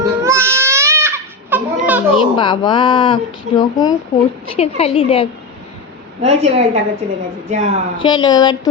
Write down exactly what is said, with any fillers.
এ বাবা কিরকম করছে খালি দেখ। চলো এবার